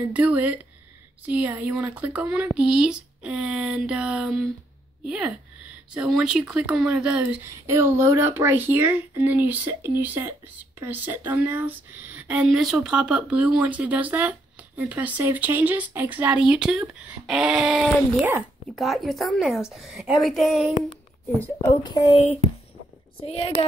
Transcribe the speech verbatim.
do it. So yeah, you want to click on one of these, and um, yeah. So once you click on one of those, it'll load up right here, and then you set and you set press set thumbnails, and this will pop up blue once it does that. And press save changes, exit out of YouTube, and yeah, you got your thumbnails. Everything is okay. So yeah, guys.